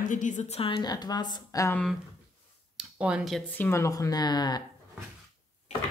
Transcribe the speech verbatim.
dir diese Zahlen etwas. Ähm, und jetzt ziehen wir noch eine